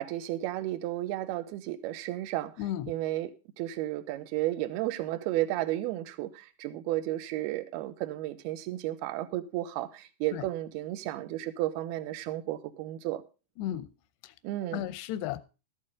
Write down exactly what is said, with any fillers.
把这些压力都压到自己的身上，嗯。因为就是感觉也没有什么特别大的用处，只不过就是，呃，可能每天心情反而会不好，也对。更影响就是各方面的生活和工作。嗯，嗯。呃，是的。